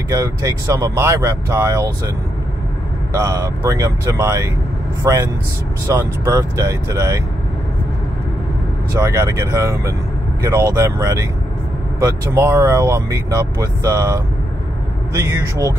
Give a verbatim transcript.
to go take some of my reptiles and uh, bring them to my friend's son's birthday today. So I got to get home and get all them ready. But tomorrow I'm meeting up with uh, the usual